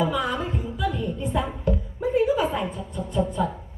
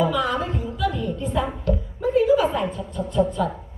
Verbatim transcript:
มาไม่ถึงต้นเหตุที่ซ้ำเมื่อกี้ก็มาใส่ช็อตช็อตช็อตช็อต